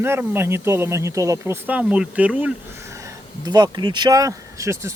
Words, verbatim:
Магнітола, магнітола проста, мультируль, два ключа,